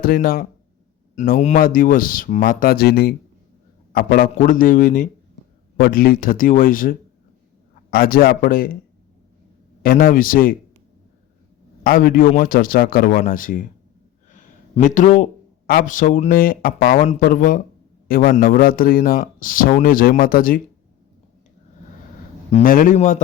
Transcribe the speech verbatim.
નવરાત્રિના નવમા દિવસ માતાજીની આપણા કુળદેવીની પડલી થતી હોય છે. આજે આપણે એના વિશે આ વિડીયોમાં ચર્ચા કરવાના છીએ. મિત્રો, આપ સૌને આ પાવન પર્વ એવા નવરાત્રિના સૌને જય માતાજી. મેલડી માતા